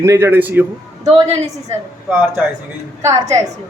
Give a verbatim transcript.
ਕਿੰਨੇ ਜਣੇ ਸੀ ਉਹ? ਦੋ ਜਣੇ ਸੀ ਸਰ। ਕਾਰ ਚ ਆਏ ਸੀਗੇ ਜੀ। ਕਾਰ ਚ ਆਏ ਸੀ।